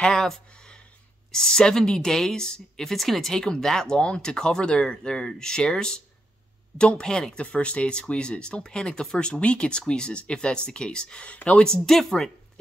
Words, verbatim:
have seventy days, if it's going to take them that long to cover their, their shares, don't panic the first day it squeezes. Don't panic the first week it squeezes, if that's the case. Now, it's different